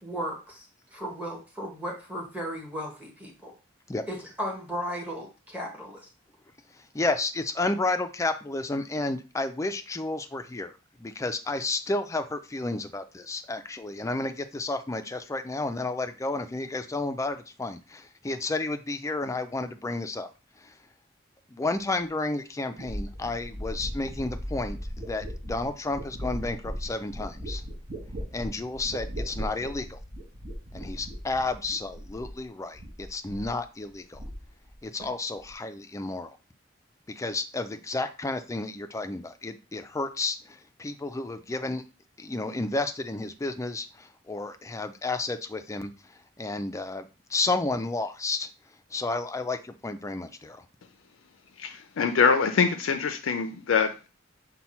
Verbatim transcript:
works for well for for very wealthy people. Yep. It's unbridled capitalism. Yes, it's unbridled capitalism, and I wish Jules were here because I still have hurt feelings about this, actually. And I'm going to get this off my chest right now, and then I'll let it go. And if you guys tell him about it, it's fine. He had said he would be here, and I wanted to bring this up. One time during the campaign, I was making the point that Donald Trump has gone bankrupt seven times. And Jules said it's not illegal. And he's absolutely right. It's not illegal. It's also highly immoral because of the exact kind of thing that you're talking about. It, it hurts people who have given, you know, invested in his business or have assets with him, and uh, someone lost. So I, I like your point very much, Daryl. And Daryl, I think it's interesting that